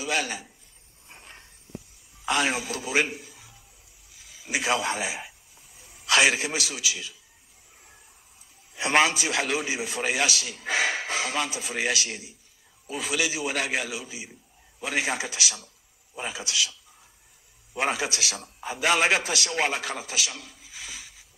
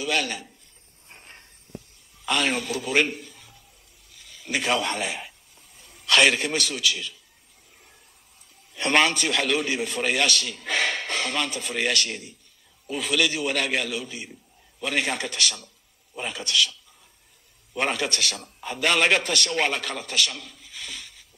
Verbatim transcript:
somaliland aanaynu burburin ninkaa waxaan leeyahay khayr kama soo jeedo xumaantii waxaa loo dhiibay furayaashii xumaanta furayaasheedii uufuladii wanaagaa loo dhiibay war ninkaan ka tashano waraan ka tashano waraan ka tashano haddaan laga tashan waa la kala tashan